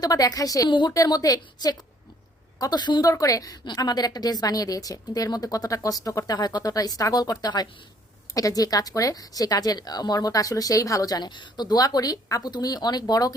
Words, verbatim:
বা দেখায় সে মুহূর্তের মধ্যে সে কত সুন্দর করে আমাদের একটা ড্রেস বানিয়ে দিয়েছে, কিন্তু এর মধ্যে কতটা কষ্ট করতে হয়, কতটা স্ট্রাগল করতে হয়, এটা যে কাজ করে সেই কাজের মর্মটা আসলে সেই ভালো জানে। তো দোয়া করি আপু তুমি অনেক বড়